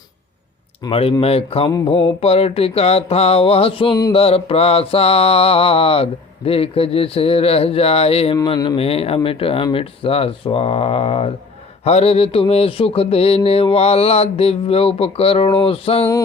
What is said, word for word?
मणिमय खंभों पर टिका था वह सुंदर प्रासाद, देख जिसे रह जाए मन में अमिट अमिट सा स्वाद। हर ऋतु में सुख देने वाला दिव्य उपकरणों संग